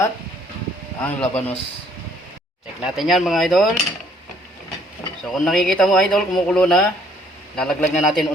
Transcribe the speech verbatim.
at ang labanos. Check natin yan mga idol. So kung nakikita mo idol, kumukulo na, lalaglag na natin